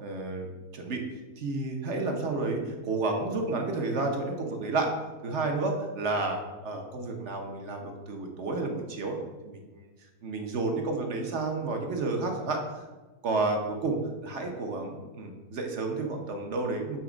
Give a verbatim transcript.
Ờ, chuẩn bị thì hãy làm sao đấy cố gắng rút ngắn cái thời gian cho những công việc đấy lại. Thứ hai nữa là, ờ, công việc nào mà mình làm được từ buổi tối hay là buổi chiều ấy, thì mình mình dồn những công việc đấy sang vào những cái giờ khác chẳng hạn. Còn cuối cùng là hãy cố gắng, ừm, dậy sớm thêm khoảng tầm đâu đấy